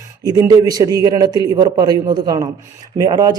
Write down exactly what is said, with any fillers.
ഇതിൻ്റെ വിശദീകരണത്തിൽ ഇവർ പറയുന്നത് കാണാം. മിഅ്റാജ്